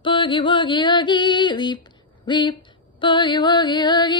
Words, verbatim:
Boogie woogie oogie, leap, leap, boogie woogie oogie.